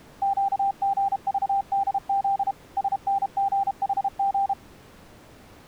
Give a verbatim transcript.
(no speech)